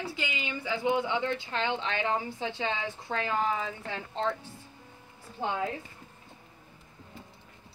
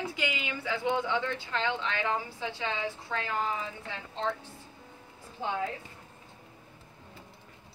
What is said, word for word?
games, as well as other child items such as crayons and art supplies.